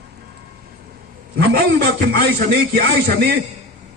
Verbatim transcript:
ngam ong ba kim ai sa ni ki ai sa ni